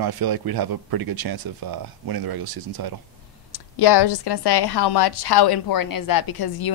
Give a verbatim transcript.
I feel like we'd have a pretty good chance of uh, winning the regular season title. Yeah, I was just going to say how much, how important is that, because you